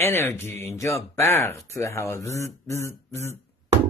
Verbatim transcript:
انرژی اینجا برق توی هوا بز بز بز.